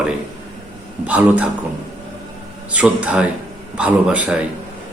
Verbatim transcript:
ভালো থাকুন। শ্রদ্ধায়, ভালোবাসায়